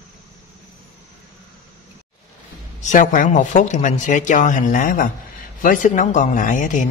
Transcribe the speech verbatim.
Sau khoảng một phút thì mình sẽ cho hành lá vào. Với sức nóng còn lại thì